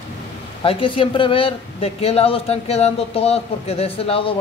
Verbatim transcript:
Hay que siempre ver de qué lado están quedando todas, porque de ese lado